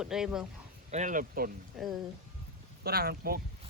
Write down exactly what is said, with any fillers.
เอ้ยเบิ่งเอ้ยเริ่มต้นเออตัวนั้นปุ๊ก